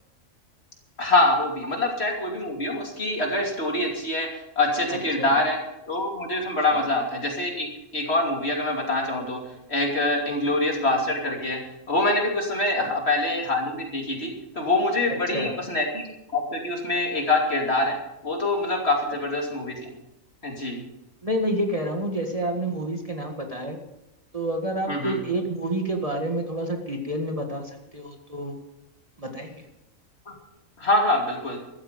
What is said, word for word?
हाँ, वो भी मतलब चाहे कोई भी मूवी हो उसकी अगर स्टोरी अच्छी है, अच्छे-अच्छे अच्छा। किरदार हैं, तो मुझे उसमें बड़ा मज़ा आता है। जैसे एक एक और मूवी अगर मैं बताना चाहूँ तो एक इंग्लोरियस बास्टर्ड करके है, वो मैंने भी कुछ समय ह पहले हाल ही में देखी थी, तो वो मुझे बड़ी अच्छा। पसंद आई थी। ख़ास करके उसमें एक आध किरदार है, वो तो मतलब काफ़ी ज़बरदस्त मूवी थी। अ, जी। नहीं, मैं ये कह रहा हूँ जैसे आपने मूवीज़ के नाम बताए, तो अगर आप हुँ, कोई एक हुँ। मूवी के बारे में थोड़ा-सा डिटेल में बता सकते हो तो बताएँगे? हाँ, हाँ, बिल्कुल।